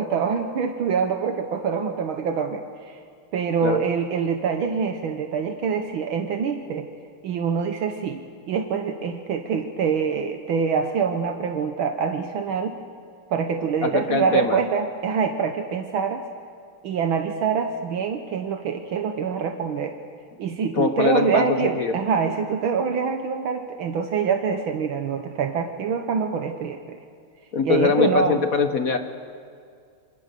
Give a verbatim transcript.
estaba estudiando porque pues era matemática también. Pero Claro. el, el detalle es ese, el detalle es que decía, ¿entendiste? Y uno dice sí. Y después este, te, te, te hacía una pregunta adicional para que tú le dieras Acerca del la tema. respuesta, ajá, y para que pensaras y analizaras bien qué es lo que, qué es lo que ibas a responder. Y si tú Como te ponerle volvías más a equivocar, sentido. ajá, y si tú te volvías a equivocar, entonces ella te decía, mira, no te estás equivocando por esto y esto. Y ahí Entonces es era que muy paciente uno, para enseñar.